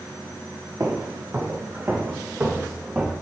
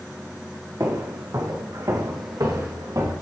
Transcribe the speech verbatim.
(no speech)